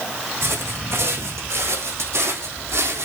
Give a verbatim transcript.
(no speech)